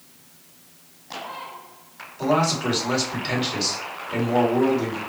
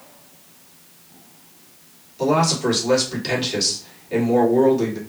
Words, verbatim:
Philosophers less pretentious and more worldly than